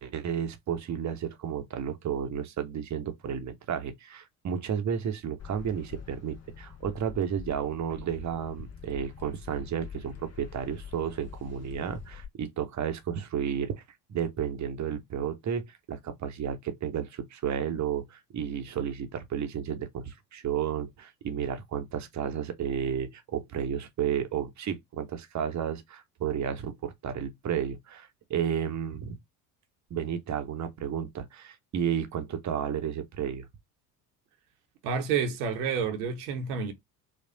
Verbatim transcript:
es posible hacer como tal lo que vos lo estás diciendo por el metraje. Muchas veces lo cambian y se permite. Otras veces ya uno deja eh, constancia de que son propietarios todos en comunidad y toca desconstruir dependiendo del P O T, la capacidad que tenga el subsuelo y solicitar pues, licencias de construcción y mirar cuántas casas eh, o predios, pues, o sí, cuántas casas podría soportar el predio. Em, Vení, te hago una pregunta. ¿Y cuánto te va a valer ese predio? Parce, está alrededor de ochenta millones